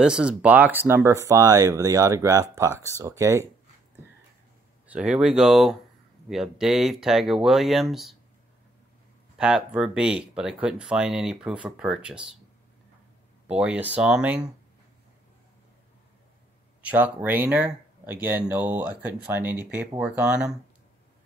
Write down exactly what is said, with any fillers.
This is box number five of the autographed pucks, okay? So here we go. We have Dave Tiger Williams, Pat Verbeek, but I couldn't find any proof of purchase. Borje Salming, Chuck Rayner, again, no, I couldn't find any paperwork on him.